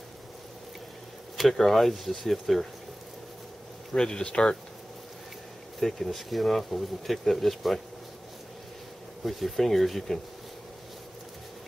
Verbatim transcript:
Check our hides to see if they're ready to start taking the skin off, and we can take that just by with your fingers. You can